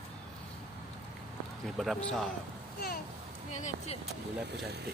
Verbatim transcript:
Ini berapa besar. Gulai pun cantik.